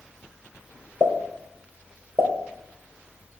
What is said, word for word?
(no speech)